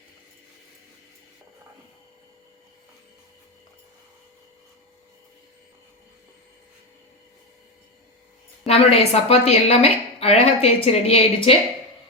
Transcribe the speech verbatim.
நம்மளுடைய சப்பாத்தி எல்லாமே அழகாக தேய்ச்சி ரெடி ஆயிடுச்சு.